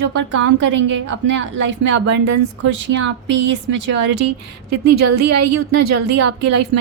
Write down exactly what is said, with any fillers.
पर काम करेंगे अपने लाइफ में अबंडेंस, खुशियाँ, पीस, मैच्योरिटी जितनी जल्दी आएगी उतना जल्दी आपकी लाइफ में